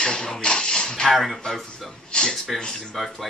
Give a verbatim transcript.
talking on the comparing of both of them, the experiences in both places.